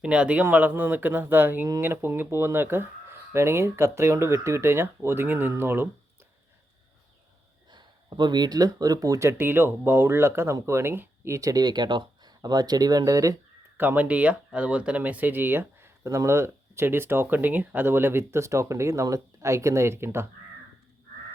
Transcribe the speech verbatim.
പിന്നെ അധികം വളർന്നു നിൽക്കുന്ന ഇതാ ഇങ്ങനെ പൊങ്ങിപ്പോകുന്നതൊക്കെ വേണമെങ്കിൽ കത്രി കൊണ്ട് വെട്ടിവിട്ട് കഴിഞ്ഞാൽ ഒതുങ്ങി നിന്നോളും. അപ്പോൾ വീട്ടിൽ ഒരു പൂച്ചട്ടിയിലോ ബൗളിലൊക്കെ നമുക്ക് വേണമെങ്കിൽ ഈ ചെടി വെക്കാം കേട്ടോ. അപ്പോൾ ആ ചെടി വേണ്ടവർ കമൻറ്റ് ചെയ്യുക, അതുപോലെ തന്നെ മെസ്സേജ് ചെയ്യുക. അപ്പോൾ നമ്മൾ ചെടി സ്റ്റോക്ക് ഉണ്ടെങ്കിൽ അതുപോലെ വിത്ത് സ്റ്റോക്ക് ഉണ്ടെങ്കിൽ നമ്മൾ അയക്കുന്നതായിരിക്കും കേട്ടോ.